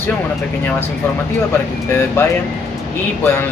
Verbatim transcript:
Una pequeña base informativa para que ustedes vayan y puedan